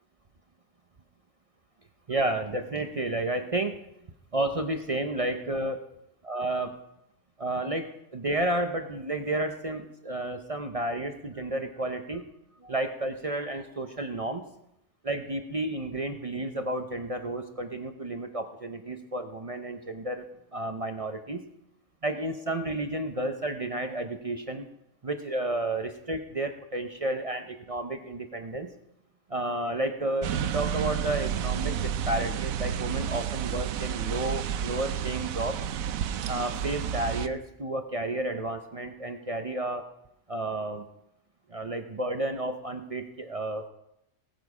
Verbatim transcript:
Yeah, definitely. Like I think also the same. Like uh, uh, uh, like there are, but like there are some uh, some barriers to gender equality, like cultural and social norms. Like deeply ingrained beliefs about gender roles continue to limit opportunities for women and gender uh, minorities. Like in some religion, girls are denied education, which uh, restrict their potential and economic independence. Uh, like uh, if you talk about the economic disparities, like women often work in low, lower paying jobs, uh, face barriers to a career advancement, and carry a uh, uh, like burden of unpaid uh,